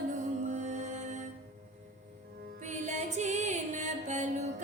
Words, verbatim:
పిలచిన పలుక